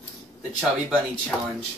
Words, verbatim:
the Chubby Bunny Challenge.